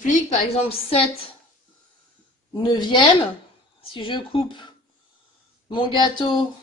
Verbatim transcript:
Par exemple, sept neuvième. Si je coupe mon gâteau